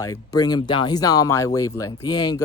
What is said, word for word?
Like, bring him down. He's not on my wavelength. He ain't good.